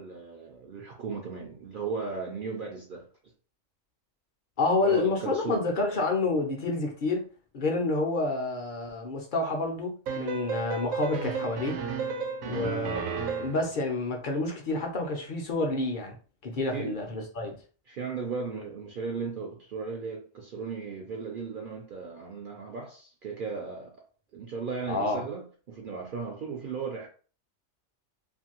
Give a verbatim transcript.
للحكومه كمان، اللي هو نيو باريس ده. اه هو المشروع ده ما اتذكرش عنه ديتيلز كتير، غير ان هو مستوحى برضو من مقابر كانت حواليه بس، يعني ما اتكلموش كتير، حتى ما كانش فيه صور ليه يعني كتيره في في السلايدز. في عندك بقى المشاريع اللي انت كنت بتقول عليها، اللي هي كسروني فيلا دي، اللي انا وانت عملنا عنها بحث كده كده ان شاء الله يعني، دي اه سهله المفروض نبقى عارفينها على طول. وفي اللي هو الرحله